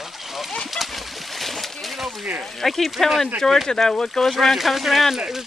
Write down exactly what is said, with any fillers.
Over here. I keep telling Georgia though, what goes around comes around.